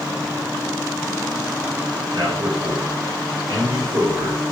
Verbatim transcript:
Now we're forward. And you forward.